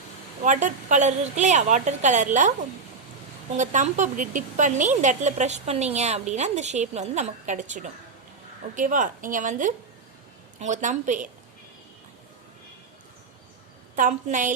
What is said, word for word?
Water colour இருக்கு இல்லையா, water கலரில் உங்கள் தம்பை அப்படி டிப் பண்ணி இந்த இடத்துல ப்ரெஷ் பண்ணிங்க அப்படின்னா இந்த ஷேப்பில் வந்து நமக்கு கிடச்சிடும். ஓகேவா? நீங்கள் வந்து உங்கள் தம்பு தம்ப் நைல்